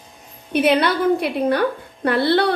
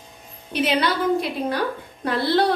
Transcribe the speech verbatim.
இது என்ன ஆகும்னு கேட்டிங்கன்னா நல்ல